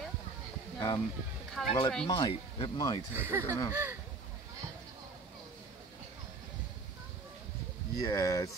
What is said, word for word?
Um, well, it might. It might. I don't know. Yes.